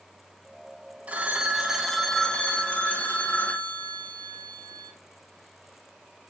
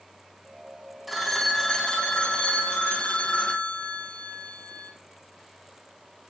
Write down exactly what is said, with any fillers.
(no speech)